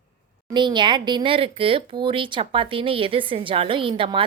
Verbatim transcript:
நீங்கள் டின்னருக்கு பூரி சப்பாத்தின்னு எது செஞ்சாலும் இந்த மாதிரி